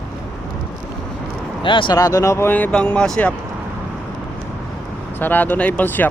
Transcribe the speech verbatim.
Ayan, sarado na po yung ibang mga shop. Sarado na ibang shop.